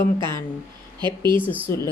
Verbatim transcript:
ร่วมกันแฮปปี้สุดๆเลย